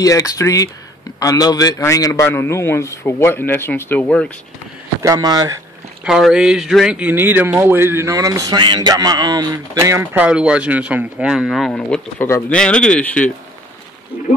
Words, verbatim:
X three. I love it. I ain't gonna buy no new ones for what, and that one still works. Got my Powerade drink. You need them always, you know what I'm saying? Got my um thing. I'm probably watching some porn. I don't know what the fuck I was. Damn, look at this shit.